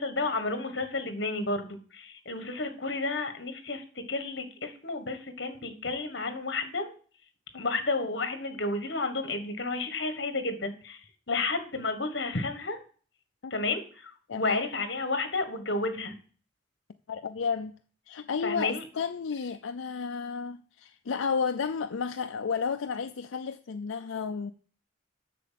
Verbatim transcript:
ده وعملوه مسلسل لبناني برضو. المسلسل الكوري ده نفسي افتكر لك اسمه، بس كان بيتكلم عن واحدة واحدة وواحد متجوزين وعندهم ابن، كانوا عايشين حياة سعيدة جدا لحد ما جوزها خانها، تمام، تمام. وعرف عليها واحدة واتجوزها. نهار ابيض. ايوه فاهماني؟ استني انا. لا هو ده م- ما خ... ولا هو كان عايز يخلف منها و...